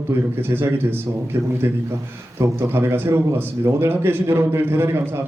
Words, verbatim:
또 이렇게 제작이 돼서 개봉이 되니까 더욱더 감회가 새로운 것 같습니다. 오늘 함께해 주신 여러분들 대단히 감사합니다.